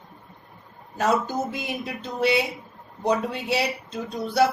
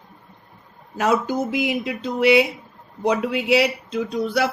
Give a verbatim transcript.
Now two b into two a, what do we get? two twos are